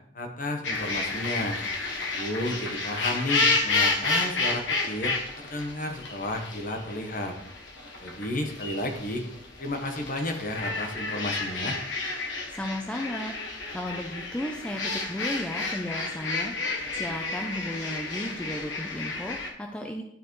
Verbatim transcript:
atas informasinya. Aku jadi paham nih mengapa suara petir terdengar setelah kilat terlihat. Jadi sekali lagi, terima kasih banyak ya atas informasinya. Sama-sama. Kalau begitu, saya tutup dulu ya penjelasannya. Silakan hubungi lagi jika butuh info atau ingin